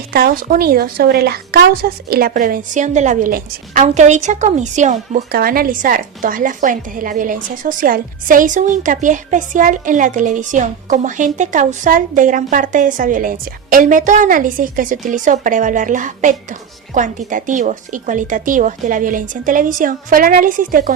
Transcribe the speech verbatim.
Estados Unidos sobre las causas y la prevención de la violencia. Aunque dicha comisión buscaba analizar todas las fuentes de la violencia social, se hizo un hincapié especial en la televisión como agente causal de gran parte de esa violencia. El método de análisis que se utilizó para evaluar los aspectos cuantitativos y cualitativos de la violencia en televisión fue el análisis de